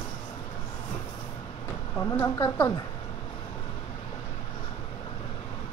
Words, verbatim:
Amo na ang karton.